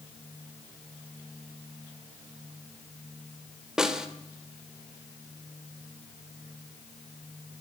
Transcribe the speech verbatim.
(no speech)